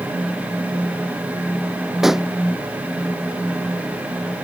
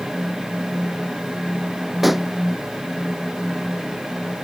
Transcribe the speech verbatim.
(no speech)